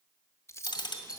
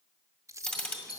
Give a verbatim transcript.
(no speech)